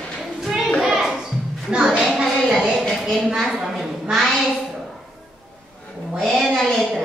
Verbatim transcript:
No, déjale la letra que es más bonita. Maestro. Buena letra.